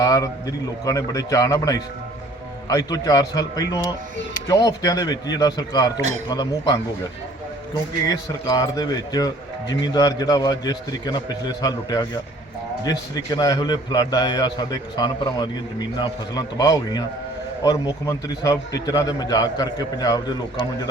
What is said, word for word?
ਕਾਰ ਜਿਹੜੀ ਲੋਕਾਂ ਨੇ ਬੜੇ ਚਾਅ ਨਾਲ ਬਣਾਈ ਸੀ, ਅੱਜ ਤੋਂ ਚਾਰ ਸਾਲ ਪਹਿਲਾਂ ਚੌਂ ਹਫ਼ਤਿਆਂ ਦੇ ਵਿੱਚ ਜਿਹੜਾ ਸਰਕਾਰ ਤੋਂ ਲੋਕਾਂ ਦਾ ਮੂੰਹ ਭੰਗ ਹੋ ਗਿਆ ਸੀ, ਕਿਉਂਕਿ ਇਸ ਸਰਕਾਰ ਦੇ ਵਿੱਚ ਜ਼ਿਮੀਂਦਾਰ ਜਿਹੜਾ ਵਾ ਜਿਸ ਤਰੀਕੇ ਨਾਲ ਪਿਛਲੇ ਸਾਲ ਲੁੱਟਿਆ ਗਿਆ, ਜਿਸ ਤਰੀਕੇ ਨਾਲ ਇਹੋ ਜਿਹੇ ਫਲੱਡ ਆਏ ਆ, ਸਾਡੇ ਕਿਸਾਨ ਭਰਾਵਾਂ ਦੀਆਂ ਜ਼ਮੀਨਾਂ ਫਸਲਾਂ ਤਬਾਹ ਹੋ ਗਈਆਂ, ਔਰ ਮੁੱਖ ਮੰਤਰੀ ਸਾਹਿਬ ਟੀਚਰਾਂ ਦੇ ਮਜ਼ਾਕ ਕਰਕੇ ਪੰਜਾਬ ਦੇ ਲੋਕਾਂ ਨੂੰ ਜਿਹੜਾ